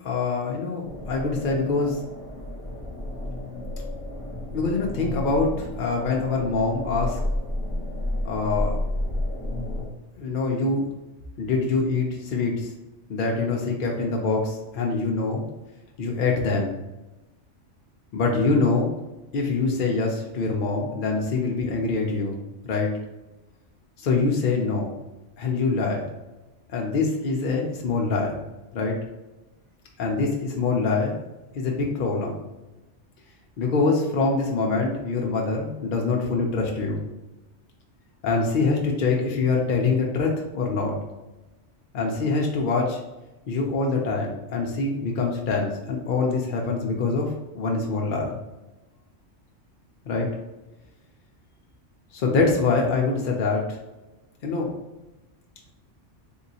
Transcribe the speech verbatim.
Uh, you know, I would say because because you know think about uh, when our mom asks, uh, you know, you did you eat sweets that you know she kept in the box, and you know you ate them. But you know, if you say yes to your mom, then she will be angry at you, right? So you say no and you lie. And this is a small lie, right? And this small lie is a big problem because from this moment, your mother does not fully trust you. And she has to check if you are telling the truth or not. And she has to watch you all the time and she becomes tense. And all this happens because of one small lie, right? So that's why I would say that, you know,